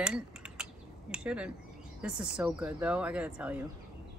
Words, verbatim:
You shouldn't. This is so good though, I gotta tell you.